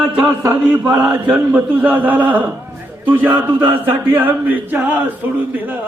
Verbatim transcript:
साली बाळा जन्म तुझा झाला, तुझ्या दुधासाठी आम्ही चहा सोडून दिला.